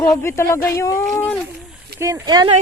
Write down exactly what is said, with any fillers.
Grabe talaga yun. Kin ano